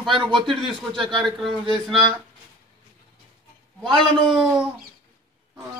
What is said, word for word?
పైన ఒత్తిడి తీసుకొచ్చే కార్యక్రమం చేసిన వాళ్ళను